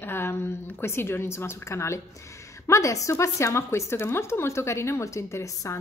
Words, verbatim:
um, questi giorni insomma sul canale. Ma adesso passiamo a questo che è molto molto carino e molto interessante.